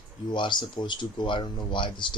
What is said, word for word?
You are supposed to go. I don't know why this